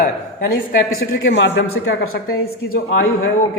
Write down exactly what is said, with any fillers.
यानी इस कैपेसिटर के माध्यम से क्या कर सकते हैं, इसकी जो आयु है वो